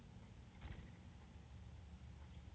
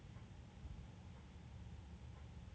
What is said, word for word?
(no speech)